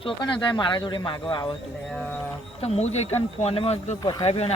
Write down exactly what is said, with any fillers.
ચોકન હતા મારા જોડે માગવા આવતું તો હું જ એક ફોનમાં તો પથારી